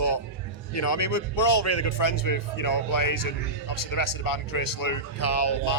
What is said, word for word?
But, you know, I mean, we're, we're all really good friends with, you know, Blaze and obviously the rest of the band, Chris, Luke, Carl, Mark.